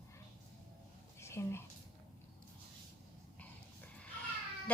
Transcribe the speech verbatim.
Sini.